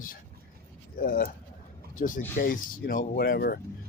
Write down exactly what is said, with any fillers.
uh, just in case, you know, whatever.